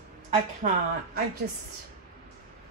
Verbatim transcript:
I can't. I just...